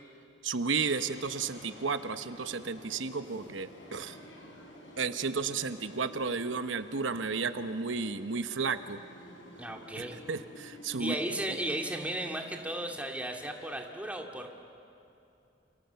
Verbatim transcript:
subí de ciento sesenta y cuatro a ciento setenta y cinco porque en ciento sesenta y cuatro debido a mi altura me veía como muy, muy flaco. Ah, ok. y, ahí se, y ahí se miden más que todo, o sea, ya sea por altura o por...